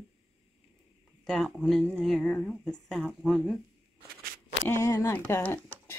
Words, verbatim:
Put that one in there with that one. And I got